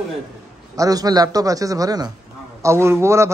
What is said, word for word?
अरे उसमें लैपटॉप अच्छे से भरे ना, अब वो वो वाला